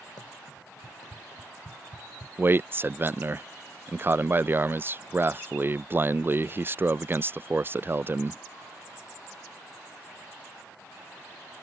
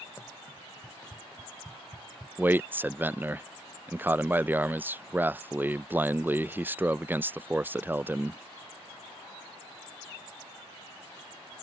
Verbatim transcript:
"Wait," said Ventnor, and caught him by the arm as wrathfully, blindly, he strove against the force that held him.